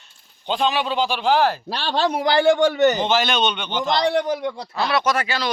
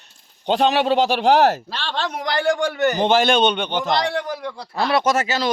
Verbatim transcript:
কথা আমরা বলবো বাতর ভাই? না ভাই, মোবাইলে বলবে। মোবাইলে বলবে কথা? মোবাইলে বলবে কথা। আমরা কথা কেন